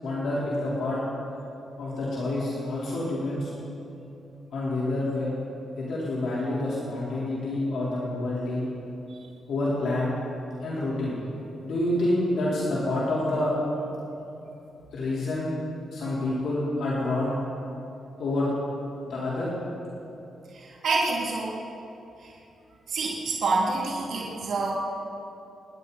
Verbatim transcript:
wonder if the part of the choice also depends on whether whe- whether you value the spontaneity or the novelty over plan and routine. Do you think that's the part of the reason some people are drawn over the other? I think so. See, spontaneity is uh,